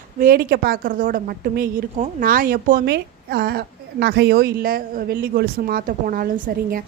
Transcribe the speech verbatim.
வேடிக்கை பார்க்குறதோட மட்டுமே இருக்கும். நான் எப்போவுமே நகையோ இல்லை வெள்ளி கொலுசு மாற்ற போனாலும் சரிங்க,